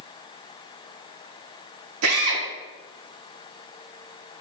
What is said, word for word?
(no speech)